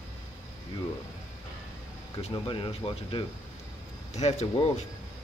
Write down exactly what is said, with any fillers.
You, because uh, nobody knows what to do. Half the world's